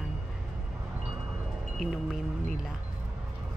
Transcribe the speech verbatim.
inumin nila.